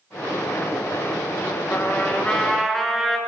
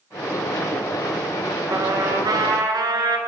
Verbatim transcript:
(no speech)